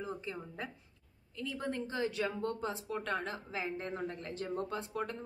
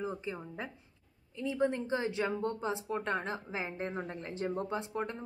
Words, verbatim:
ഒക്കെ ഉണ്ട്. ഇനിയിപ്പോൾ നിങ്ങൾക്ക് ജംബോ പാസ്പോർട്ടാണ് വേണ്ടതെന്നുണ്ടെങ്കിൽ, ജംബോ പാസ്പോർട്ട് എന്ന്